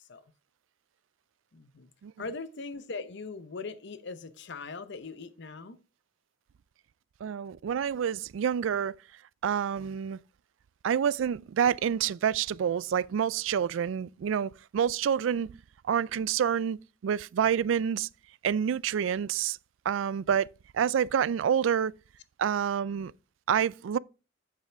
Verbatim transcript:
So, mhm. Are there things that you wouldn't eat as a child that you eat now? Uh, when I was younger, um, I wasn't that into vegetables like most children. You know, most children aren't concerned with vitamins and nutrients. Um, but as I've gotten older, um, I've learned